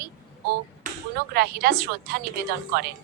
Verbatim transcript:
ও গুণগ্রাহীরা শ্রদ্ধা নিবেদন করেন।